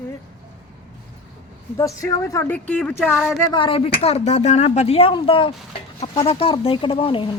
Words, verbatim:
ਦੱਸਿਓ ਵੀ ਤੁਹਾਡੀ ਕੀ ਵਿਚਾਰ ਹੈ ਇਹਦੇ ਬਾਰੇ, ਵੀ ਘਰ ਦਾ ਦਾਣਾ ਵਧੀਆ ਹੁੰਦਾ? ਆਪਾਂ ਤਾਂ ਘਰ ਦਾ ਹੀ ਕਢਵਾਉਣੇ ਹੁੰਦੇ।